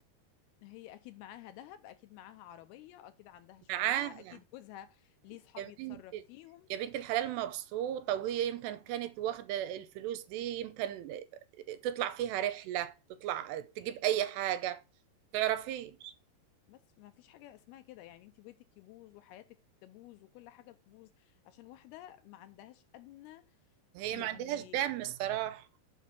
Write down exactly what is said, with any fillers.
هي اكيد معاها ذهب، اكيد معاها عربيه، اكيد عندها شقتها، اكيد معاها. جوزها ليه يا صحاب بنت، يتصرف فيهم. يا بنت الحلال مبسوطة، وهي يمكن كانت واخدة الفلوس دي، يمكن تطلع فيها رحلة، تطلع تجيب أي حاجة، تعرفيش. بس ما فيش حاجه اسمها كده، يعني انت بيتك يبوظ وحياتك تبوظ وكل حاجه تبوظ عشان واحده ما عندهاش ادنى هي ما عندهاش يعني. دم الصراحة.